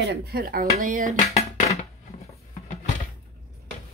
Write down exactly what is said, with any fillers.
And put our lid